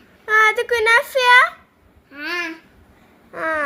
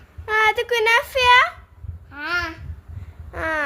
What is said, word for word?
Ah, tu kena fia? Ah. Ah.